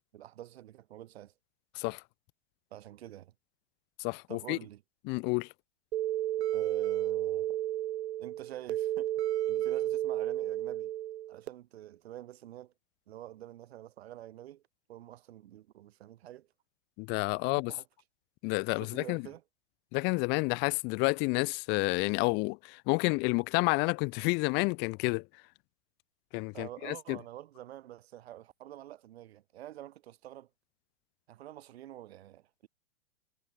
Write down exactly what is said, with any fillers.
الأحداث اللي كانت موجودة ساعتها. صح فعشان كده يعني. صح. طب قول وفي لي امم قول. آه... أنت شايف إن في ناس بتسمع أغاني أجنبي علشان ت... تبين بس إن هي اللي هو قدام الناس أنا بسمع أغاني أجنبي، وهم أصلا بيبقوا مش فاهمين حاجة؟ ده اه أنت بس. حاسس ده ده بس حاسس ده بيه قبل كان كده؟ ده كان زمان. ده حاسس دلوقتي الناس آه، يعني او ممكن المجتمع اللي انا كنت فيه زمان كان كده. كان كان في ناس اه كده. انا برضه زمان، بس الح- الحوار ده معلق في دماغي يعني. يعني انا زمان كنت بستغرب، احنا كلنا مصريين ويعني